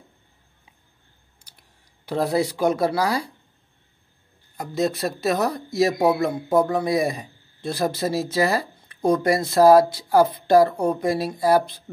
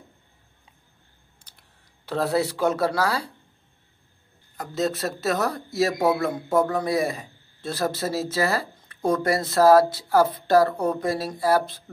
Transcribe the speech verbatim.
थोड़ा सा स्क्रॉल करना है। अब देख सकते हो ये प्रॉब्लम प्रॉब्लम ये है जो सबसे नीचे है, open search after opening apps